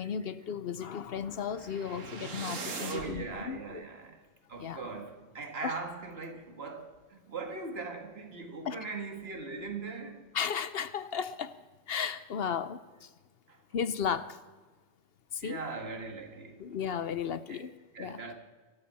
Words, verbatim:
When you get to visit your friend's house, you also get an opportunity to yeah, learn. Of Yeah. course. I, I asked him like, what what is that? You open and you see a legend there? Wow. His luck. See? Yeah, very lucky. Yeah, very lucky. Okay, Yeah. that,